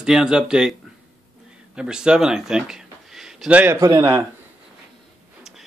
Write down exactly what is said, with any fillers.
Dan's update number seven, I think. Today I put in a